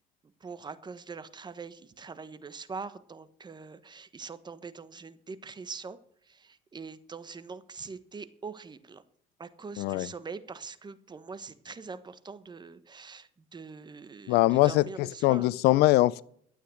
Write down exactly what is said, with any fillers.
Pour à cause de leur travail, ils travaillaient le soir, donc heu, ils sont tombés dans une dépression et dans une anxiété horrible à cause du Ouais. sommeil parce que pour moi, c'est très important de de Bah, de moi, cette dormir le question de soir. sommeil, en fait,